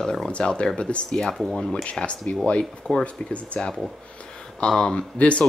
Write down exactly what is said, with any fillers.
other ones out there, but this is the Apple one, which has to be white, of course, because it's Apple. Um, this will